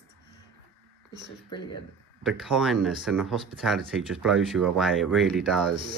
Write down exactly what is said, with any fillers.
It's just brilliant. The kindness and the hospitality just blows you away. It really does.